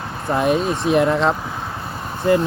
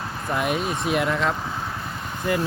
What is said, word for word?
สายเอเชียนะครับเส้น